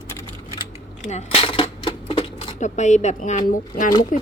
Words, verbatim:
นะต่อไปแบบงานมุกงานมุก